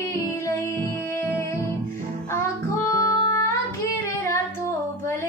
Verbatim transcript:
લઈએ આખો આખી રાતો ભલે